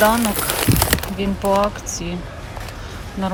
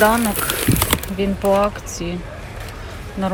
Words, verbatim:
Ранок, він по акції.